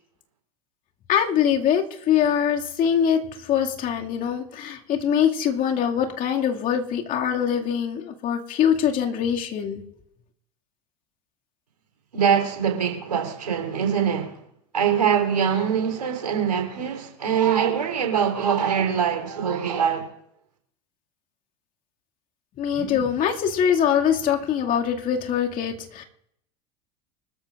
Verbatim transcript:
I believe it. We are seeing it firsthand, you know. It makes you wonder what kind of world we are living for future generation. That's the big question, isn't it? I have young nieces and nephews, and I worry about what their lives will be like. Me too. My sister is always talking about it with her kids.